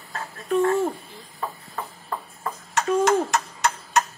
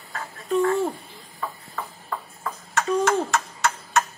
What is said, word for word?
two, two.